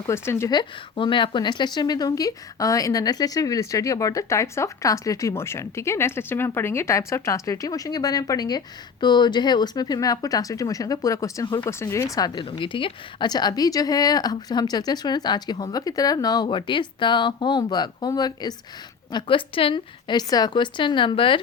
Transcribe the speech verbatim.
Question जो है वो मैं आपको नेक्स्ट लेक्चर में दूंगी। In the next lecture we will study about the types of translatory motion. ठीक है, नेक्स्ट लेक्चर में हम पढ़ेंगे टाइप्स ऑफ ट्रांसलेटरी मोशन के बारे में पढ़ेंगे। तो जो है उसमें फिर मैं आपको ट्रांसलेटरी मोशन का पूरा क्वेश्चन होल क्वेश्चन जो है एक साथ दे दूँगी। ठीक है, अच्छा अभी जो है हम चलते हैं स्टूडेंट्स आज के होमवर्क की तरफ। Now what is the homework? Homework is a question, it's a question number